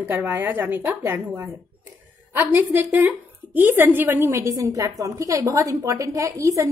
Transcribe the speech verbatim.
करवाया जाने का प्लान हुआ है। अब नेक्स्ट देखते हैं ई संजीवनी मेडिसिन प्लेटफॉर्म। ठीक है, बहुत इंपॉर्टेंट है। ई